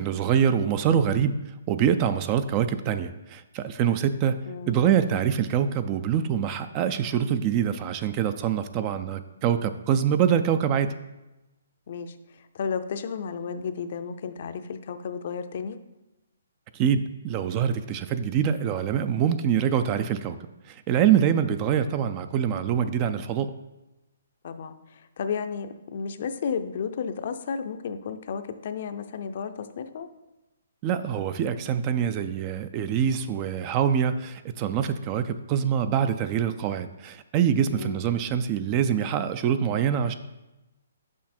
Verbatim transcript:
إنه صغير ومساره غريب وبيقطع مسارات كواكب تانية. في ألفين وستة اتغير تعريف الكوكب وبلوتو ما حققش الشروط الجديدة، فعشان كده اتصنف طبعا كوكب قزم بدل كوكب عادي. ماشي. طب لو اكتشفوا معلومات جديدة ممكن تعريف الكوكب يتغير تاني؟ أكيد لو ظهرت اكتشافات جديدة العلماء ممكن يراجعوا تعريف الكوكب. العلم دايما بيتغير طبعا مع كل معلومة جديدة عن الفضاء. طبعا. طب يعني مش بس بلوتو اللي اتأثر، ممكن يكون كواكب تانية مثلا يتغير تصنيفها؟ لا، هو في أجسام تانية زي إيريس وهاوميا اتصنفت كواكب قزمة بعد تغيير القواعد. أي جسم في مم. النظام الشمسي لازم يحقق شروط معينة عشان